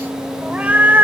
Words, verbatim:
(no speech)